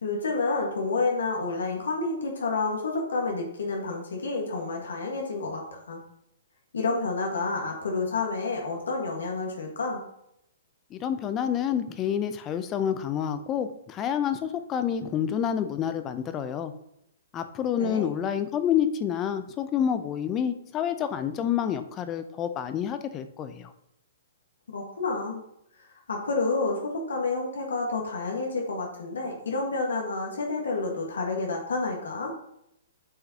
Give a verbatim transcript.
요즘은 동호회나 온라인 커뮤니티처럼 소속감을 느끼는 방식이 정말 다양해진 것 같아. 이런 변화가 앞으로 사회에 어떤 영향을 줄까? 이런 변화는 개인의 자율성을 강화하고 다양한 소속감이 공존하는 문화를 만들어요. 앞으로는 그래. 온라인 커뮤니티나 소규모 모임이 사회적 안전망 역할을 더 많이 하게 될 거예요. 그렇구나. 앞으로 소속감의 형태가 더 다양해질 것 같은데, 이런 변화가 세대별로도 다르게 나타날까?